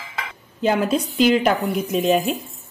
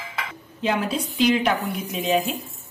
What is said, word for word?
यामध्ये तीळ टाकून घेतलेले आहे।